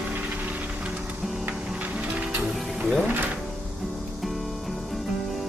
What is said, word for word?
보여주시고요.